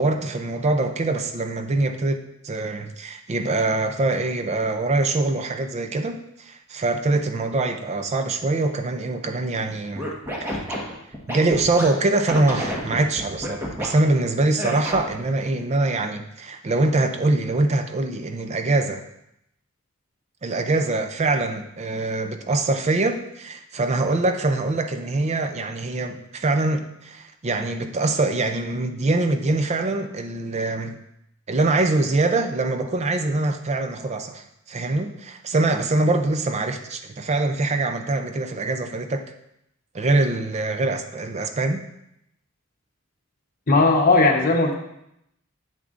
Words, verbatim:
دورت في الموضوع ده وكده، بس لما الدنيا ابتدت آه، يبقى ابتدى ايه يبقى ورايا شغل وحاجات زي كده، فابتدت الموضوع يبقى صعب شوية، وكمان ايه وكمان يعني جالي إصابة وكده، فأنا ما ما عدتش على الإصابة دي. بس أنا بالنسبة لي الصراحة إن أنا إيه إن أنا يعني لو أنت هتقول لي لو أنت هتقول لي إن الأجازة الأجازة فعلا آه، بتأثر فيا، فأنا هقول لك فأنا هقول لك إن هي يعني هي فعلا يعني بتأثر، يعني مدياني مدياني فعلا ال- اللي انا عايزه زياده لما بكون عايز ان انا فعلا اخدها صح. فاهمني؟ بس انا بس انا برضو لسه ما عرفتش انت فعلا في حاجه عملتها قبل كده في الاجازه وفادتك غير ال غير أسب- الاسباني؟ ما اه يعني زي ما